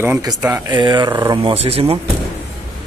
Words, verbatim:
Que está hermosísimo.